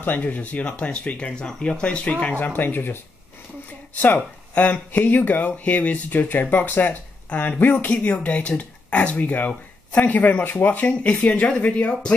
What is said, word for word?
playing judges. You're not playing street gangs, aren't you? You're playing street gangs, I'm playing judges. Okay. So, um, here you go. Here is the Judge Dredd box set, and we will keep you updated as we go. Thank you very much for watching. If you enjoyed the video, please